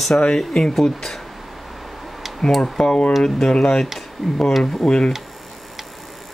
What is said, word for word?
As I input more power, the light bulb will